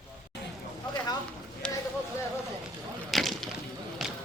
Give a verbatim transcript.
OK， 好，再来一个 pose， 再来 pose。